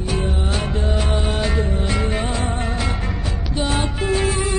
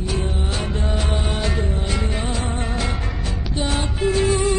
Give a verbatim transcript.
Tiada